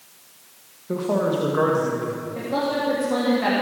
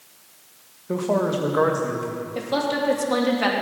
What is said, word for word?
So far as regards the